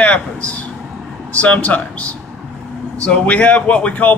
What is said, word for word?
happens sometimes. So we have what we call